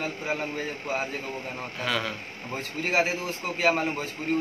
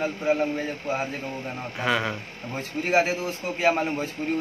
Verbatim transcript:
पूरा लैंग्वेज हर जगह वो गाना होता है। हाँ हाँ। भोजपुरी गाते तो उसको क्या मालूम भोजपुरी